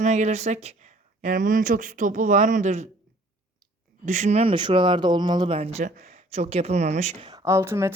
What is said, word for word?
gelirsek yani bunun çok stopu var mıdır düşünmüyorum da şuralarda olmalı bence. Çok yapılmamış. altı metre